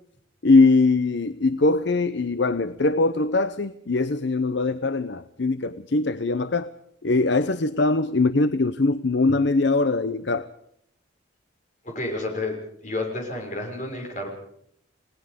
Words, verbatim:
Y, y coge, y igual me trepa otro taxi y ese señor nos va a dejar en la clínica Pichincha, que se llama acá. Eh, a esa sí estábamos, imagínate que nos fuimos como una media hora de ahí en carro. Ok, o sea, te ibas desangrando en el carro.